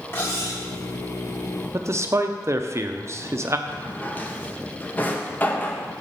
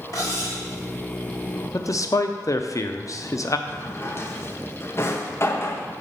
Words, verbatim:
But despite their fears, his